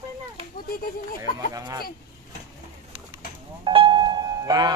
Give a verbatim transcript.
Ang puti kasi niya. Ayaw mag-angat. Wow!